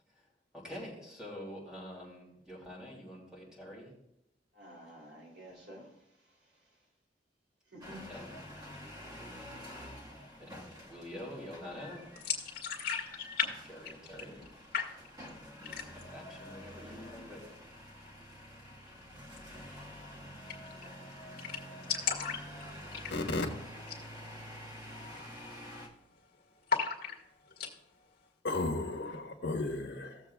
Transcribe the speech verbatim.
Okay, so um, Johanna, you want to play Terry? Uh, I guess so. Okay. Okay. Julio, Johanna, Sherry, and Terry. Action whenever you're ready. Oh, oh yeah.